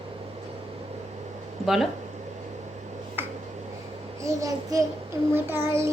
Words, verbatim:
বলো।